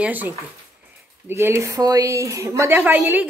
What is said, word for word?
Minha gente, ele foi... Mandei a Vaine ligar.